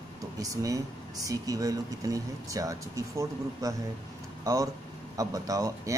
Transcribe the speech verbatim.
तो इसमें सी की वैल्यू कितनी है, चार, चूँकि फोर्थ ग्रुप का है। और अब बताओ